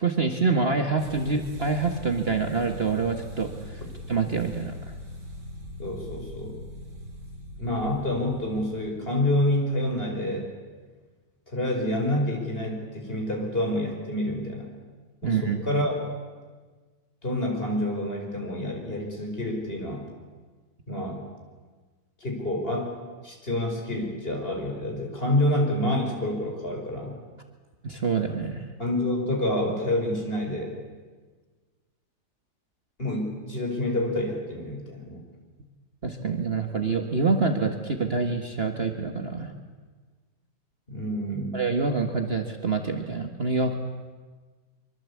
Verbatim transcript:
こういう人に死ぬも I have to do, I have to みたいななると俺はちょっとちょっと待ってよみたいな。そうそうそう。まああとはもっともうそういう感情に頼んないで、とりあえずやんなきゃいけないって決めたことはもうやってみるみたいな。うんうん、そこからどんな感情が生まれても や, やり続けるっていうのは、まあ結構あ必要なスキルじゃあるよね。だって感情なんて毎日コロコロ変わるから。そうだよね。感情とかを頼りにしないで、もう一度決めたことはやってみるみたいなね。確かに、だからやっぱり違和感とか結構大事にしちゃうタイプだから。うん。あれは違和感感じたらちょっと待ってよみたいな。この違和